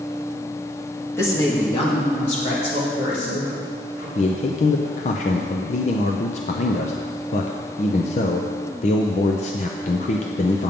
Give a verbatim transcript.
This made the young muskrats look very stupid. We had taken the precaution of leaving our boots behind us, but, even so, the old boards snapped and creaked beneath our